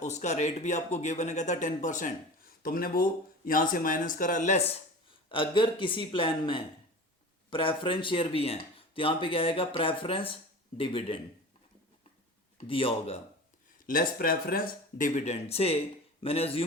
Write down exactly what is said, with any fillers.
उसका रेट भी आपको गिवन है, कहता है टेन परसेंट, तो हमने वो यहाँ से माइनस करा लेस। अगर किसी प्लान में प्रेफरेंस शेयर भी हैं तो यहाँ पे क्या आएगा, प्रेफरेंस डिविडेंड दिया होगा, लेस प्रेफरेंस डिविडेंड से मैंने